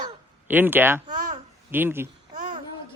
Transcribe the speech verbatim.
ఈయనకా ఈయనకి